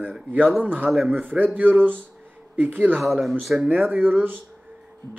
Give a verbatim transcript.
Yalın hale müfred diyoruz. İkil hale müsenne diyoruz.